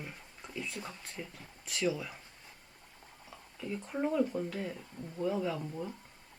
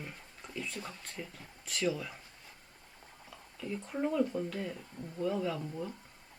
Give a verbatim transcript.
그 입술 각질 지워요. 이게 컬러가 이건데 뭐야? 왜 안 보여?